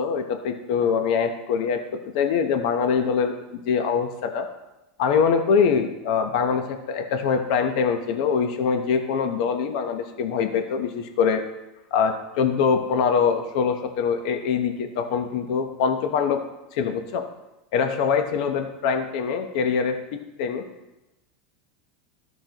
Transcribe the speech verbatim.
এটাতে একটু আমি অ্যাড করি অ্যাড করতে চাই যে যে বাংলাদেশ দলের যে অবস্থাটা আমি মনে করি বাংলাদেশ একটা একটা সময় প্রাইম টাইমে ছিল, ওই সময় যে কোনো দলই বাংলাদেশকে ভয় পেত, বিশেষ করে আহ চোদ্দ পনেরো ষোলো সতেরো এই দিকে। তখন কিন্তু পঞ্চপাণ্ডব ছিল, বুঝছো, এরা সবাই ছিল ওদের প্রাইম টাইমে, ক্যারিয়ারের পিক টাইমে।